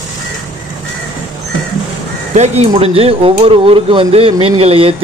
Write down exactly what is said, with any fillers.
packing முடிஞ்சு ஒவ்வொரு ஊருக்கு வந்து மீன்களை ஏற்றி